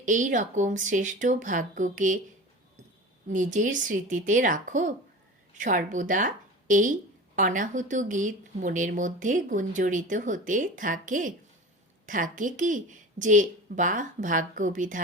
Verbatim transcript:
এই রকম শ্রেষ্ঠ ভাগ্যকে নিজের স্মৃতিতে রাখো। সর্বদা এই অনাহত গীত মনের মধ্যে গুঞ্জরিত হতে থাকে থাকে কি যে বাহ ভাগ্য বিধাতা